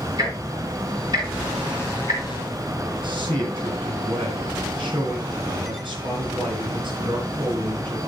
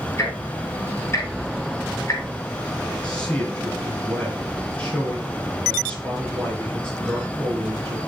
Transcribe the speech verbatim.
See it wet, show it, spotted white, it's dark cold.